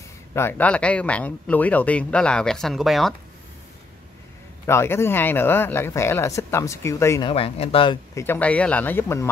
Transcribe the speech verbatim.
Rồi, đó là cái mảng lưu ý đầu tiên, đó là vẹt xanh của BIOS. Rồi cái thứ hai nữa là cái thẻ là System Security nữa các bạn, Enter. Thì trong đây là nó giúp mình